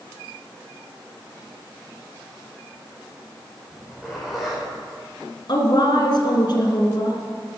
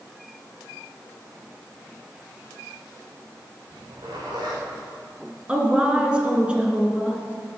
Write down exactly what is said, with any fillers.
Arise, O Jehovah!